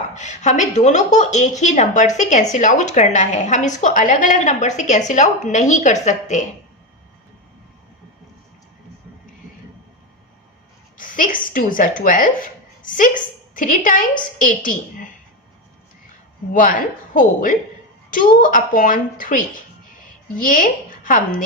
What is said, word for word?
हमें दोनों को एक ही नंबर से कैंसिल आउट करना है, हम इसको अलग अलग नंबर से कैंसिल आउट नहीं कर सकते। सिक्स टू ज़ा twelve, six three times eighteen, one whole two upon three, ये हमने